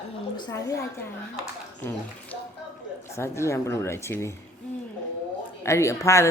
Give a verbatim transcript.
Hmm, saya aja. Hmm. Saji yang perlu dah sini. Hmm. Ari apa